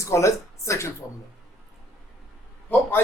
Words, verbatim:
called as section formula. Hope I